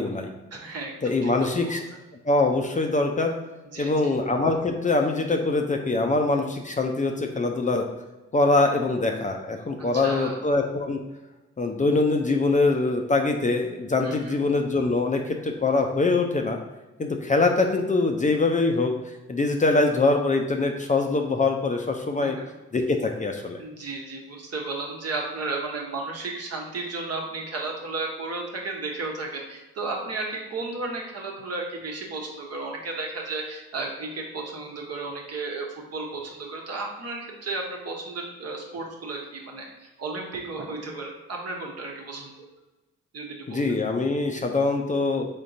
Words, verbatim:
নাই। তো এই একদমই ঠিক মানসিক বললেন। পাওয়া অবশ্যই দরকার জি, এবং জি। আমার ক্ষেত্রে আমি যেটা করে থাকি, আমার মানসিক শান্তি হচ্ছে খেলাধুলা করা এবং দেখা। এখন আচ্ছা। করার তো এখন আ দৈনন্দিন জীবনের তাগিদে হুম, যান্ত্রিক হুম। জীবনের জন্য অনেক ক্ষেত্রে করা হয়ে ওঠে না। কিন্তু খেলাটা কিন্তু যেইভাবেই হোক ডিজিটালাইজড হওয়ার পরে ইন্টারনেট সহজলভ্য হওয়ার পরে সবসময় দেখে থাকি আসলে। জি, জি বুঝতে পারলাম যে আপনার আ মানে মানসিক শান্তির জন্য আপনি খেলাধুলা করেও থাকেন, দেখেও থাকেন। তো আপনি আরকি কোন ধরনের খেলাধুলা আরকি বেশি পছন্দ করেন? অনেকে দেখা যায় আ ক্রিকেট পছন্দ করে, অনেকে এ ফুটবল পছন্দ করে। তো আপনার ক্ষেত্রে আপনার পছন্দের আ স্পোর্টস গুলা কি? মানে অলিম্পিকও হইতে পারে। আপনার কোনটা আরকি পছন্দ? যদি একটু জি, বলতেন। আমি সাধারণত